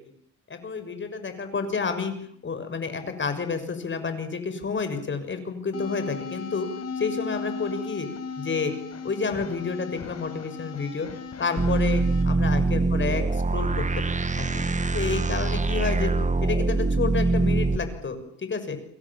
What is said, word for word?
এখন ওই ভিডিওটা দেখার পর যে আমি ও মানে একটা কাজে ব্যস্ত ছিলাম বা নিজেকে সময় দিচ্ছিলাম, এরকম কিন্তু হয়ে থাকে। কিন্তু সেই সময় আমরা করি কি? যে ওই যে আমরা ভিডিওটা দেখলাম মোটিভেশনাল ভিডিও, তারপরে আমরা একের পর এক স্ক্রল করতে থাকি। তো এই কারণে কি হয় যে এটা কিন্তু একটা ছোট একটা মিনিট লাগতো। ঠিক আছে?